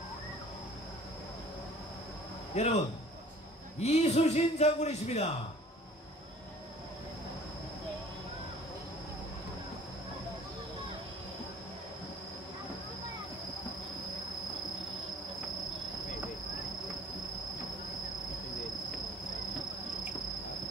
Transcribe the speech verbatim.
여러분, 이수신 장군이십니다.